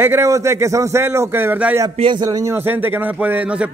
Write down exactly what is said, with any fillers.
¿Qué cree usted? ¿Que son celos o que de verdad ella piensa la niña inocente que no se puede, no se